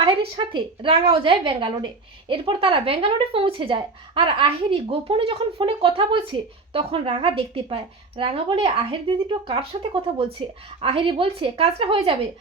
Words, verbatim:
আহিরির সাথে রাঙাও যায় ব্যাঙ্গালোরে। এরপর তারা ব্যাঙ্গালোরে পৌঁছে যায়। আর আহিরি গোপনে যখন ফোনে কথা বলছে তখন রাঙা দেখতে পায়। রাঙা বলে, আহির দিদি তো কার সাথে কথা বলছে? আহিরি বলছে, কাজটা হয়ে যাবে,